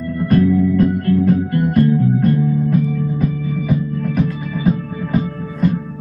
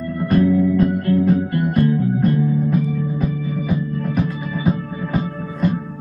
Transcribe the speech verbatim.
(no speech)